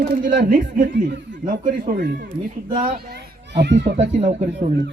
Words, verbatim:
दिला, रिस्क घेतली, नोकरी सोडली. मी सुद्धा आपली स्वतःची नोकरी सोडली.